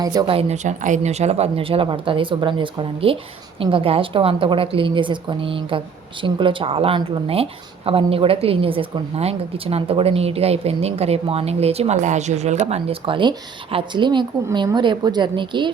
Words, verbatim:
అయితే ఒక ఐదు నిమిషాలు ఐదు నిమిషాలు పది నిమిషాలు పడుతుంది శుభ్రం చేసుకోవడానికి. ఇంకా గ్యాస్ స్టవ్ అంతా కూడా క్లీన్ చేసేసుకొని ఇంకా షింక్లో చాలా అంట్లు ఉన్నాయి, అవన్నీ కూడా క్లీన్ చేసేసుకుంటున్నా. ఇంకా కిచెన్ అంతా కూడా నీట్గా అయిపోయింది. ఇంకా రేపు మార్నింగ్ లేచి మళ్ళీ యాజ్ యూజువల్గా పని చేసుకోవాలి. యాక్చువల్లీ మీకు మేము రేపు జర్నీకి